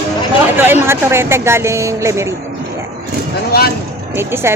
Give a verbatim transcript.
Ito ay mga torete galing Lemery. Ayan. eighty-seven.